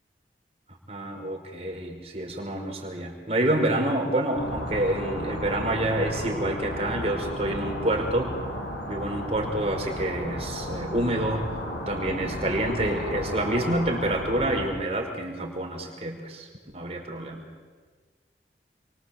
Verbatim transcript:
Ah, ok, sí, eso no, no sabía. No he ido en verano, bueno, aunque el, el verano allá es igual que acá, yo estoy en un puerto, vivo en un puerto, así que es eh, húmedo, también es caliente, es la misma temperatura y humedad que en Japón, así que pues no habría problema.